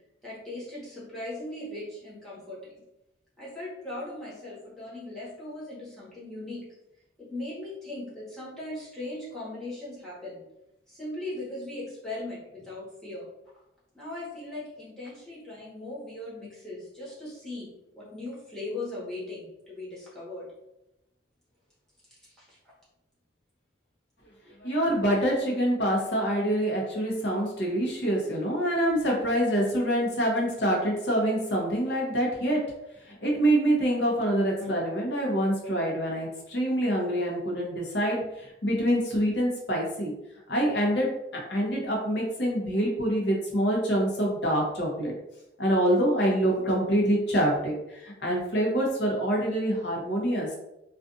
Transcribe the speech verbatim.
that tasted surprisingly rich and comforting. I felt proud of myself for turning leftovers into something unique. It made me think that sometimes strange combinations happen simply because we experiment without fear. Now I feel like intentionally trying more weird mixes just to see what new flavors are waiting to be discovered. Your butter chicken pasta ideally actually sounds delicious, you know, and I'm surprised restaurants haven't started serving something like that yet. It made me think of another experiment I once tried when I was extremely hungry and couldn't decide between sweet and spicy. I ended ended up mixing bhel puri with small chunks of dark chocolate. And although I looked completely chaotic and flavors were ordinarily harmonious,